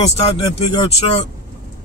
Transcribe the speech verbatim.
Stop that pickup truck.